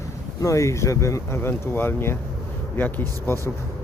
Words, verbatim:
No i żebym ewentualnie w jakiś sposób